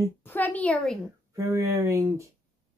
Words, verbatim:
Premiering. Premiering.